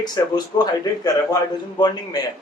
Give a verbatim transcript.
वो उसको हाइड्रेट कर रहा है, वो हाइड्रोजन बॉन्डिंग में है।